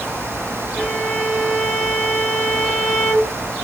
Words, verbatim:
(no speech)